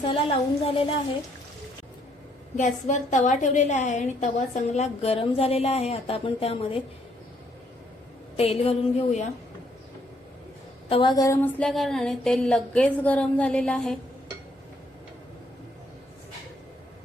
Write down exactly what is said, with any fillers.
मसाला लावून झालेला आहे। गॅसवर तवा ठेवलेला आहे आणि तवा चांगला गरम झालेला आहे। आता आपण त्यामध्ये तेल घालून घेऊया। तवा गरम असल्या कारणाने तेल लगेच गरम झालेलं आहे।